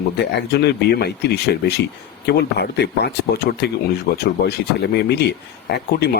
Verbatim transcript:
মধ্যে একজনের বিএমআই তিরিশের বেশি। কেবল ভারতে পাঁচ বছর থেকে উনিশ বছর বয়সী ছেলে মেয়ে মিলিয়ে এক কোটি